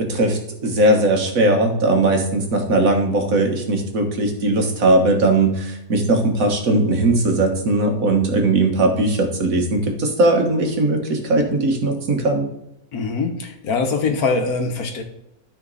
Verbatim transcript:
Betrifft, sehr, sehr schwer, da meistens nach einer langen Woche ich nicht wirklich die Lust habe, dann mich noch ein paar Stunden hinzusetzen und irgendwie ein paar Bücher zu lesen. Gibt es da irgendwelche Möglichkeiten, die ich nutzen kann? Mhm. Ja, das ist auf jeden Fall, ähm, verständlich.